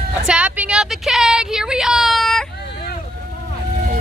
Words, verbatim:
Tapping of the keg, here we are.